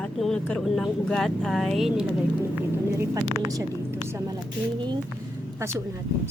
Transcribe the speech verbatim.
At nung nagkaroon ng ugat ay nilagay ko na dito. Niripat ko na siya dito sa malaking paso natin.